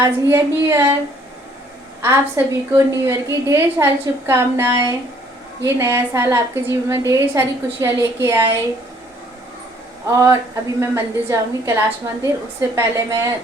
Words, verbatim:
आज है new year. आप सभी को न्यू ईयर की ढेर सारी शुभकामनाएं। ये नया साल आपके जीवन में ढेर सारी खुशियाँ लेके आए। और अभी मैं मंदिर जाऊंगी, कैलाश मंदिर। उससे पहले मैं